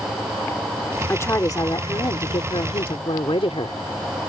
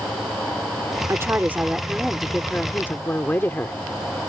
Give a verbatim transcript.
I tried as I had to give her a hint of what awaited her.